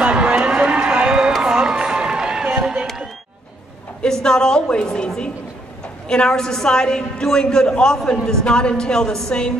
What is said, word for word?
Brandon Tyler Fox, candidate. It's not always easy. In our society, doing good often does not entail the same